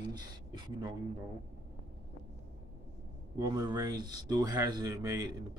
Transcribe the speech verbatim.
If you know, you know. Roman Reigns still hasn't made in the